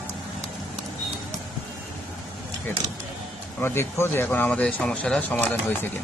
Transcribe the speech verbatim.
আমরা দেখবো যে এখন আমাদের সমস্যাটা সমাধান হয়েছে কিনা।